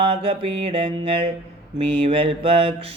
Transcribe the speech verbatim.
നാഗപീഠങ്ങൾ മീവൽ പക്ഷി